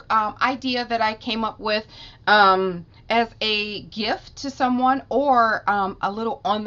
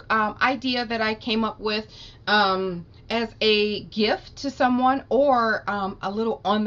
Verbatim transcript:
um, idea that I came up with um, as a gift to someone, or um, a little on